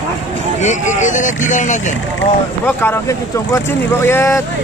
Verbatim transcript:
এই জায়গায় কি কারণ আছে? ও কারণ কি চৌকো চিনিব